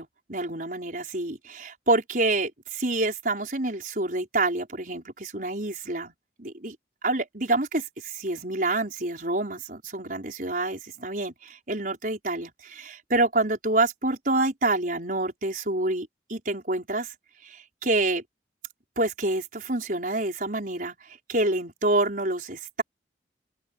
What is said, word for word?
de alguna manera sí, porque si estamos en el sur de Italia, por ejemplo, que es una isla, di di hable digamos que s si es Milán, si es Roma, son son grandes ciudades, está bien, el norte de Italia. Pero cuando tú vas por toda Italia, norte, sur, y y te encuentras que, pues, que esto funciona de esa manera, que el entorno, los